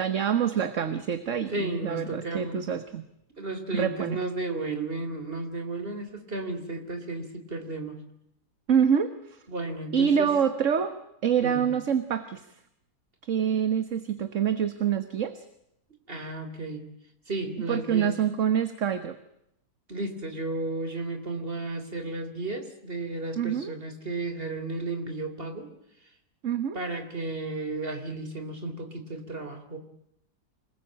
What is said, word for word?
dañábamos la camiseta y, sí, y la verdad tocaba. Es que tú sabes que los estudiantes nos devuelven, nos devuelven esas camisetas y ahí sí perdemos. Uh-huh. Bueno, entonces... Y lo otro eran uh-huh. unos empaques que necesito que me ayudes con unas guías. Ah, ok. Sí. Porque unas son con Skydrop. Listo, yo, yo me pongo a hacer las guías de las uh-huh. personas que dejaron el envío pago uh-huh. para que agilicemos un poquito el trabajo.